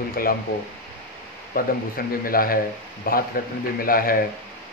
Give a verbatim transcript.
अब्दुल कलाम को पद्म भूषण भी मिला है, भारत रत्न भी मिला है।